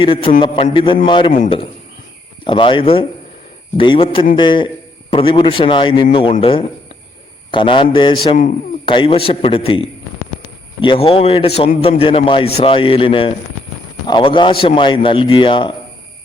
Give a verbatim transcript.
ഇരുത്തുന്ന പണ്ഡിതന്മാരുമുണ്ട്. അതായത് ദൈവത്തിൻ്റെ പ്രതിപുരുഷനായി നിന്നുകൊണ്ട് കനാൻ ദേശം കൈവശപ്പെടുത്തി യഹോവയുടെ സ്വന്തം ജനമായ ഇസ്രായേലിന് അവകാശമായി നൽകിയ